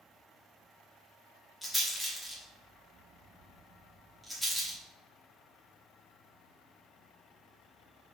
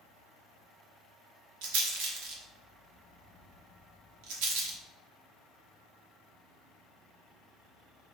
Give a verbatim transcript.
(no speech)